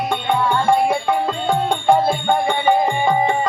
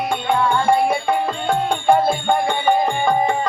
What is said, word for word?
ஆலயத்தின் கலைமகளே